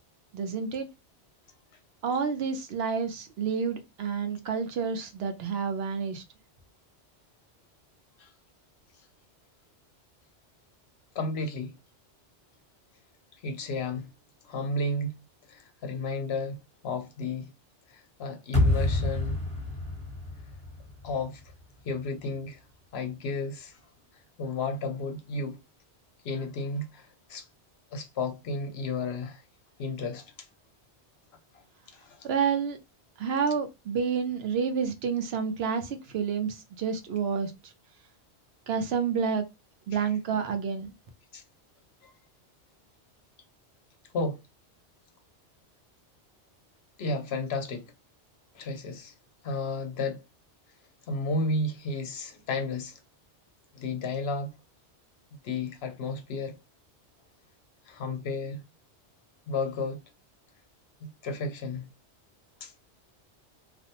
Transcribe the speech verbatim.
doesn't it? All these lives lived and cultures that have vanished. Completely. It's a humbling reminder of the uh, immersion of everything, I guess. What about you? Anything sp- sparking your interest? Well, have been revisiting some classic films, just watched Casablanca again. Oh, yeah, fantastic choices. Uh, that a movie is timeless. The dialogue, the atmosphere, Humphrey Bogart, perfection.